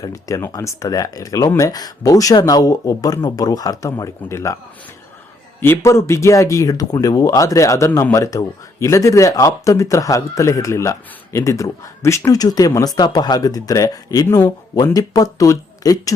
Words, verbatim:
ಖಂಡಿತ ಅನಿಸ್ತದೆ. ಕೆಲವೊಮ್ಮೆ ಬಹುಶಃ ನಾವು ಒಬ್ಬರನ್ನೊಬ್ಬರು ಅರ್ಥ ಮಾಡಿಕೊಂಡಿಲ್ಲ. ಇಬ್ಬರು ಬಿಗಿಯಾಗಿ ಹಿಡಿದುಕೊಂಡೆವು, ಆದರೆ ಅದನ್ನು ಮರೆತೆವು. ಇಲ್ಲದಿದ್ದರೆ ಆಪ್ತ ಮಿತ್ರ ಆಗುತ್ತಲೇ ಇರಲಿಲ್ಲ ಎಂದಿದ್ರು. ವಿಷ್ಣು ಜೊತೆ ಮನಸ್ತಾಪ ಆಗದಿದ್ದರೆ ಇನ್ನೂ ಒಂದಿಪ್ಪತ್ತು ಹೆಚ್ಚು